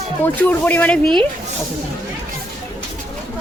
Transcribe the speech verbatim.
প্রচুর পরিমাণে ভিড়।